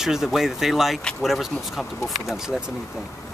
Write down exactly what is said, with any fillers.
the way that they like, whatever's most comfortable for them. So that's a neat thing.